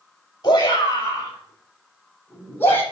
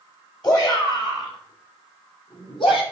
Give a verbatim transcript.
(no speech)